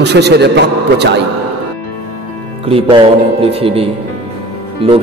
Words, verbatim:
ধ্বংসের প্রাপ্য চাই। কৃপণ পৃথিবী